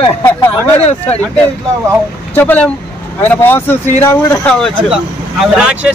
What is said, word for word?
చెప్పలేము. ఆయన బాస్ శ్రీరామ్ కూడా కావచ్చు.